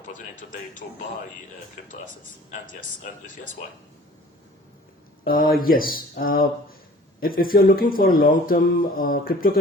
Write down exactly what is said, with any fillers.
opportunity today to buy uh, crypto assets? And yes, and if yes, why? Uh, yes. Uh, if, if you're looking for a long-term uh, cryptocurrency